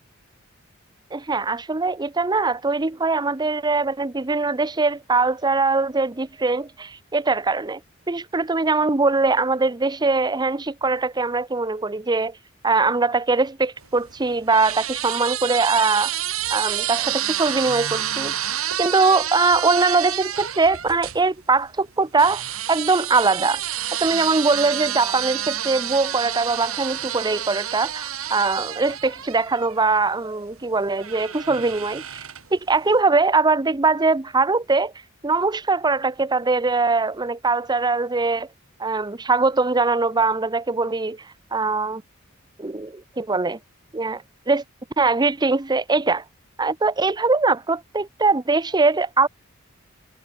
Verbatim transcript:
হ্যাঁ, আসলে এটা না তৈরি হয় আমাদের আহ, মানে বিভিন্ন দেশের কালচারাল যে ডিফারেন্ট, এটার কারণে। বিশেষ করে তুমি যেমন বললে আমাদের দেশে হ্যান্ডশেক করাটাকে আমরা কি মনে করি যে আহ, আমরা তাকে রেসপেক্ট করছি বা তাকে সম্মান করে আহ আম, তার সাথে কুশল বিনিময় করছি। কিন্তু আহ, অন্যান্য দেশের ক্ষেত্রে মানে এর পার্থক্যটা একদম আলাদা। তুমি যেমন বললে যে জাপানের ক্ষেত্রে বো করাটা বা মাথা নিচু করে এই করাটা রেসপেক্ট দেখানো বা উম, কি বলে যে কুশল বিনিময়। ঠিক একই ভাবে আবার দেখবা যে ভারতে নমস্কার করাটাকে তাদের আহ, মানে কালচারাল যে আম, স্বাগতম জানানো বা আমরা যাকে বলি আহ উম, কি বলে আহ, রেস- হ্যাঁ, গ্রিটিংস, এটা। আহ, তো এইভাবে না প্রত্যেকটা দেশের